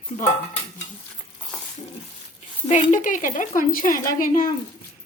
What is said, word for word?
బాగుంటుంది. బెండకాయ కదా కొంచెం ఎలాగైనా